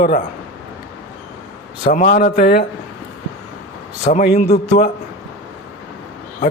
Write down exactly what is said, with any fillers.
ಅವರ ಸಮಾನತೆಯ ಸಮಹಿಂದುತ್ವ